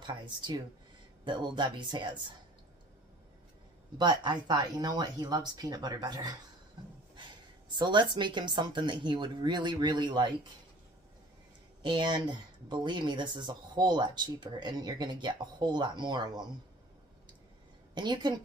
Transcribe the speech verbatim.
ties too that Little Debbie's has. But I thought, you know what? He loves peanut butter better. So let's make him something that he would really, really like. And believe me, this is a whole lot cheaper, and you're going to get a whole lot more of them. And you can